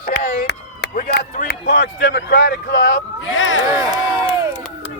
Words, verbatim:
change. We got Three Parks Democratic Club. Yeah.